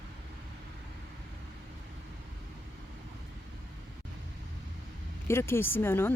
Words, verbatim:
이렇게 있으면은